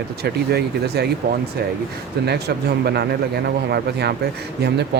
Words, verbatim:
तो छठी जो है ये किधर से आएगी, पॉन्ड से आएगी। तो नेक्स्ट अब जो हम बनाने लगे हैं ना वो हमारे पास यहाँ पे ये हमने